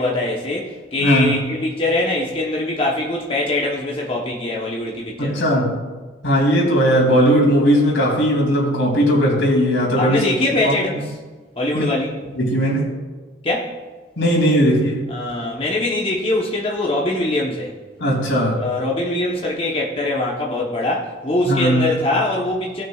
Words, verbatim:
हुआ था ऐसे कि ये पिक्चर है ना, इसके अंदर भी काफी कुछ पैच आइटम्स में से कॉपी किया है हॉलीवुड की पिक्चर अच्छा। में। हाँ ये तो है, बॉलीवुड मूवीज में काफी मतलब कॉपी तो करते ही है, या तो आपने बड़े देखी है पैच आइटम्स हॉलीवुड वाली? देखी मैंने। क्या? नहीं नहीं देखी। अ, मैंने भी नहीं देखी है। उसके अंदर वो रॉबिन विलियम्स है, अच्छा। रॉबिन विलियम्स करके एक एक्टर है वहाँ का बहुत बड़ा, वो उसके हाँ। अंदर था और वो पिक्चर